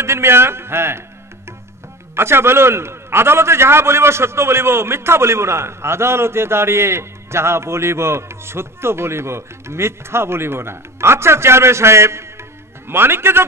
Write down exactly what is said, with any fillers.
দিন মিয়া। হ্যাঁ আচ্ছা বলুন, আদালতে যাহা বলিব সত্য বলিব, মিথ্যা বলিব না? আদালতে দাঁড়িয়ে যাহা বলিব সত্য বলিব, মিথ্যা বলিব না। আচ্ছা চেয়ারম্যান সাহেব, মানিককে